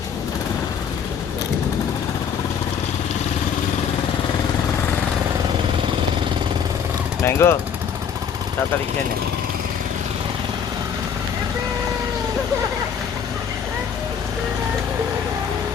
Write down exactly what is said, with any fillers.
Mango তাড়াতাড়ি খেয়ে নে।